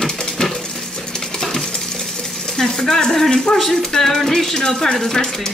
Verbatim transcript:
I forgot about an important foundational part of this recipe.